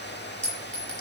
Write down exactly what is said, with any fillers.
(no speech)